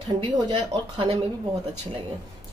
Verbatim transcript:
ठंडी हो जाए और खाने में भी बहुत अच्छे लगे।